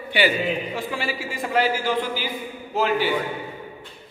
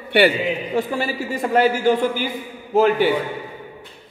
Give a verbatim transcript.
Phase, उसको मैंने कितनी सप्लाई दी, दो सौ तीस वोल्टेज।